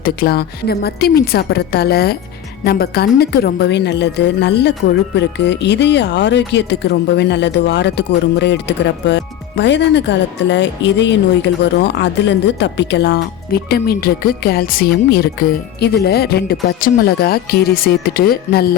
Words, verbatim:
எடுத்துக்கலாம். இந்த மத்தி மீன் சாப்பிட்றதால நம்ம கண்ணுக்கு ரொம்பவே நல்லது, நல்ல கொழுப்பு இருக்குது, இதய ஆரோக்கியத்துக்கு ரொம்பவே நல்லது. வாரத்துக்கு ஒரு முறை எடுத்துக்கிறப்ப வயதான காலத்தில் இதய நோய்கள் வரும், அதுலேருந்து தப்பிக்கலாம். விட்டமின் இருக்குது, கால்சியம் இருக்குது. இதில் ரெண்டு பச்சை மிளகாய் கீரி சேர்த்துட்டு நல்லா